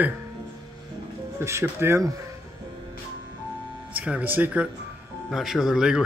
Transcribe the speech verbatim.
Just shipped in. It's kind of a secret. Not sure they're legal